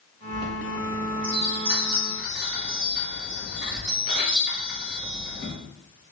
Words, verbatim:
(no speech)